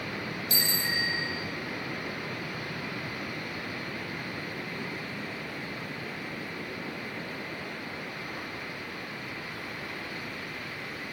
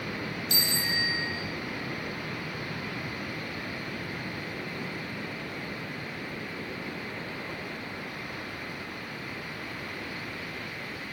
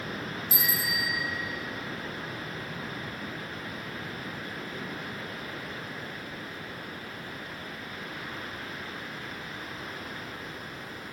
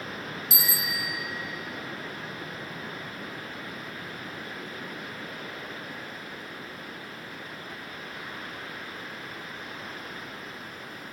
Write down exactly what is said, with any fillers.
(no speech)